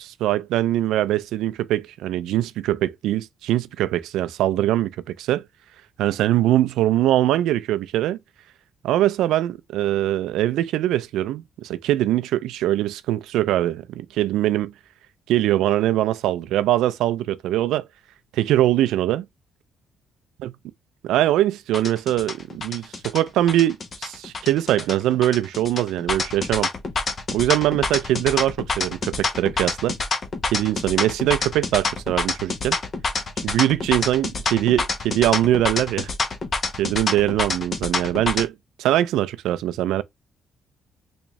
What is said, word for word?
sahiplendiğin veya beslediğin köpek hani cins bir köpek değil, cins bir köpekse yani saldırgan bir köpekse yani senin bunun sorumluluğunu alman gerekiyor bir kere. Ama mesela ben e, evde kedi besliyorum. Mesela kedinin hiç, hiç öyle bir sıkıntısı yok abi. Yani kedim benim geliyor bana ne bana saldırıyor. Ya bazen saldırıyor tabii. O da tekir olduğu için o da. Yani oyun istiyor. Hani mesela bir sokaktan bir kedi sahiplensem böyle bir şey olmaz yani. Böyle bir şey yaşamam. O yüzden ben mesela kedileri daha çok severim köpeklere kıyasla. Kedi insanıyım. Eskiden köpek daha çok severdim çocukken. Şimdi büyüdükçe insan kediyi, kediyi anlıyor derler ya. Kedinin değerini anlıyor insan yani. Bence sen hangisini daha çok seversin mesela Meral?